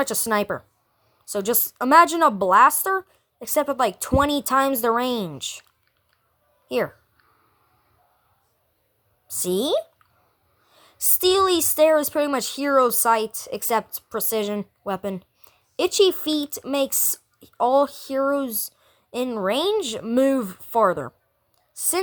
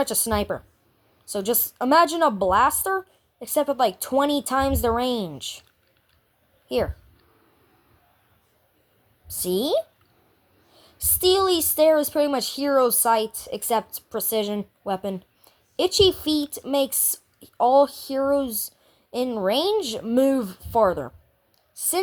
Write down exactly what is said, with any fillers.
much a sniper. So just imagine a blaster, except with like twenty times the range. Here. See? Steely Stare is pretty much Hero Sight, except precision weapon. Itchy Feet makes all heroes in range move farther.